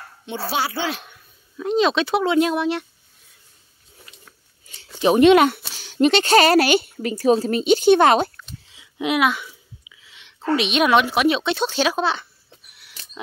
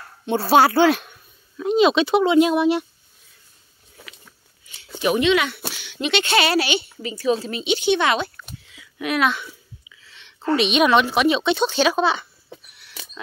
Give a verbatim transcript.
Một vạt luôn này. Nhiều cây thuốc luôn nha các bác nhá. Kiểu như là những cái khe này bình thường thì mình ít khi vào ấy, nên là không để ý là nó có nhiều cây thuốc thế đâu các bạn.